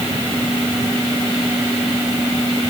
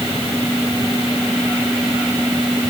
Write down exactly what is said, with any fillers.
(no speech)